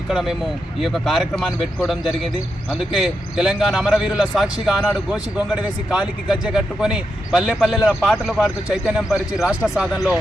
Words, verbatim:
ఇక్కడ మేము ఈ యొక్క కార్యక్రమాన్ని పెట్టుకోవడం జరిగింది. అందుకే తెలంగాణ అమరవీరుల సాక్షిగా ఆనాడు గోషి గొంగడి వేసి కాలికి గజ్జె కట్టుకొని పల్లె పల్లెల పాటలు పాడుతూ చైతన్యం పరిచి రాష్ట్ర సాధనలో